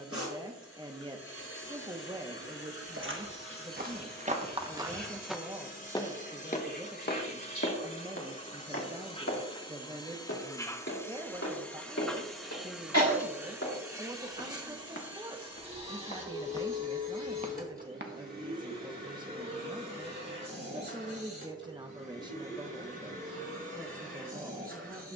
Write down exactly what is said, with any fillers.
direct and yet simple way in which he makes the point, and once and for all sets away the difficulties, amazed and confounding the learned and weak. There was a battle during the year, and was it unpleasant? Of course. This lacking amazement is not a derivative of reason or personal development, but solely the gift and operation of the Holy Ghost. But even then, it should not be